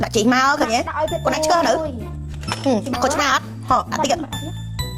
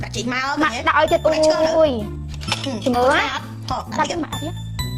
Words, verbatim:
ដាក់ជីមកឃើញទេដាក់ឲ្យទៀតអូយខ្ញុំកត់ឆ្លាតហ៎ដាក់តិច